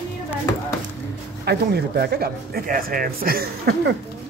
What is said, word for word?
I don't need it back. I got big ass hands.